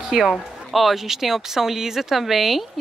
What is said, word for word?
Aqui, ó. Ó, a gente tem a opção lisa também.